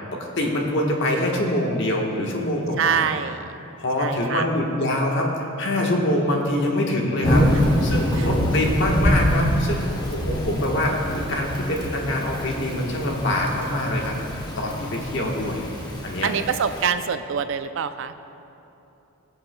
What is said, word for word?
ปกติมันควรจะไปแค่ชั่วโมงเดียว หรือชั่วโมงกใช่ ว่า ๆ พอใช่คถึงว่ันหะ ยุดยาวครับ ห้า ชั่วโมง บางทียังไม่ถึงเลยครับ ซึ่งรถติดมาก ๆ ครับ ซึ่ง โอ้โฮ ผมแบบว่า คือการที่เป็นพนักงานออฟฟิศนี่มันช่างลำบากมาก ๆ เลยครับ ตอนที่ไปเที่ยวด้วย อันเนี้ย อันนี้ประสบการณ์ส่วนตัวเลยหรือเปล่าคะ?